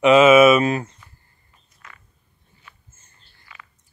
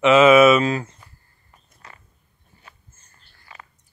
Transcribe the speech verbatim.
Ähm,